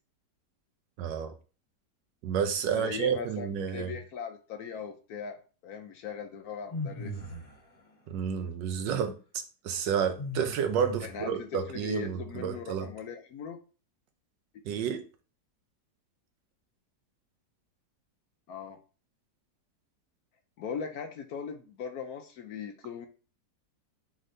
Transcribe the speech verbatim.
اه، بس انا تلاقيه شايف مثلا ان تلاقيه بيخلع بالطريقة وبتاع، فاهم، بيشغل دماغه على المدرس. مم، بالظبط. بس بتفرق برضو في يعني هات طرق لي طفل التقييم يطلب وطرق منه رقم التلقي. ولي أمره. ايه. اه، بقول لك هات لي طالب بره مصر بيطلبوا